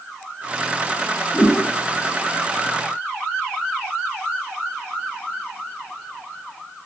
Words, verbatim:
(no speech)